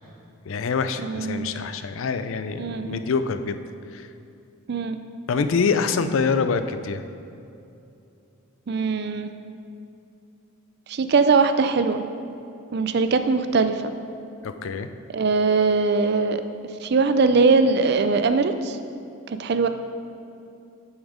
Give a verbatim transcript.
يعني هي وحشة بس هي مش وحشة عا يعني إمم. mediocre جدًا. إمم. طَب أنتِ إيه أحسن طيارة بقى ركبتيها؟ إمم. في كذا واحدة حلوة، من شركات مختلفة. أوكي. آآ في واحدة اللي هي الEmirates كانت حلوة